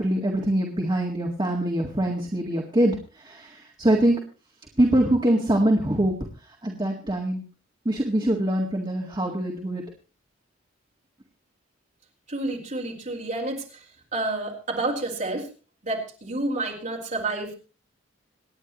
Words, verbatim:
leave everything behind, your family, your friends, maybe your kid. So I think people who can summon hope at that time, we should we should learn from them how do they do it. Truly, truly, truly. And it's uh, about yourself that you might not survive